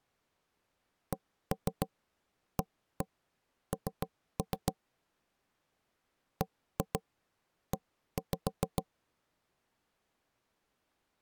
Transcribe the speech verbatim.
(no speech)